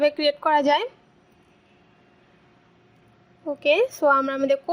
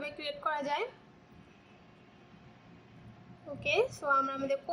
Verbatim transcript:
Create করা যায়। ওকে, so আমরা আমাদের